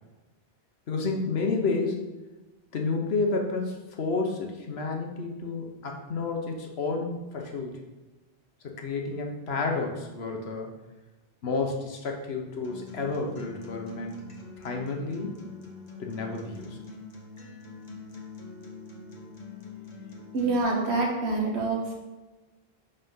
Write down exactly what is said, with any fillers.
Because in many ways, the nuclear weapons forced humanity to acknowledge its own fragility. So, creating a paradox where the most destructive tools ever built were meant primarily to never be used. Yeah, that paradox